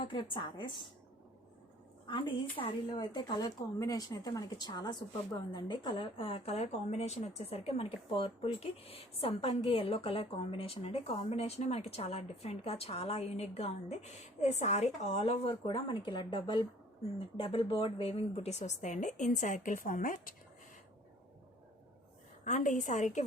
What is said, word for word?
Crepe saris. And ఈ శారీలో అయితే కలర్ కాంబినేషన్ అయితే మనకి చాలా సూపర్గా ఉందండి. కలర్ కలర్ కాంబినేషన్ వచ్చేసరికి మనకి పర్పుల్కి సంపంగి ఎల్లో కలర్ కాంబినేషన్ అండి. కాంబినేషన్ మనకి చాలా డిఫరెంట్గా చాలా యూనిక్గా ఉంది. ఈ శారీ ఆల్ ఓవర్ కూడా మనకి ఇలా డబల్ డబుల్ బోర్డ్ వేవింగ్ బుటీస్ వస్తాయండి ఇన్ సర్కిల్ ఫార్మాట్. అండ్ ఈ శారీకి